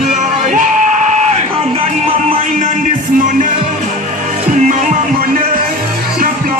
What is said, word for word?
I've got my mind on this money, mama money.